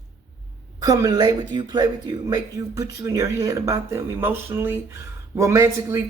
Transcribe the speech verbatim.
come and lay with you, play with you, make you, put you in your head about them emotionally, romantically,